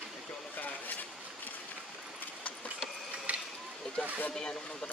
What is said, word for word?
cho nó ca để cho cái đi ăn nó